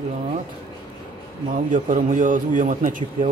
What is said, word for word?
Pillanat. Már úgy akarom, hogy az ujjamat ne csipje.